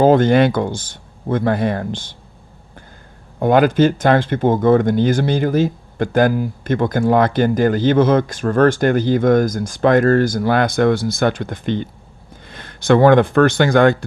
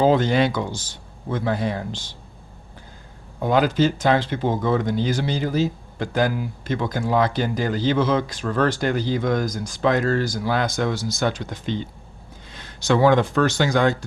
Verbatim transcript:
control the ankles with my hands. A lot of times people will go to the knees immediately, but then people can lock in De La Riva hooks, reverse De La Rivas, and spiders and lassos and such with the feet. So one of the first things I like to